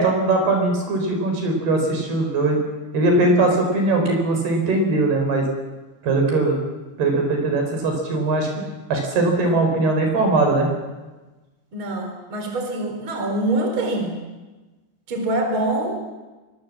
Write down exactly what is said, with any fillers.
Então não dá para mim discutir contigo, porque eu assisti os dois. Eu ia perguntar a sua opinião, o que, que você entendeu, né? Mas pelo que eu, pelo que eu tô entendendo, você só assistiu um, acho, que- acho que você não tem uma opinião nem formada, né? Não, mas tipo assim, não, um eu tenho. Tipo, é bom,